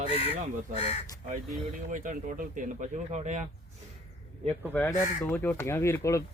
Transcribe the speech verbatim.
ਸਾਰੇ ਜ਼ਿਲ੍ਹਾ ਅੰਮ੍ਰਿਤਸਰ। ਅੱਜ ਦੀ ਵੀਡੀਓ ਵਿੱਚ ਤੁਹਾਨੂੰ ਟੋਟਲ ਤਿੰਨ ਪਸ਼ੂ ਵਿਖਾਉਣੇ ਆ, ਇੱਕ ਵੈੜ ਆ ਤੇ ਦੋ ਝੋਟੀਆਂ ਵੀਰ ਕੋਲ